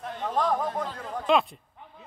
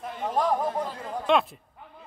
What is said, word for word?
Allah Allah boş ver. Top.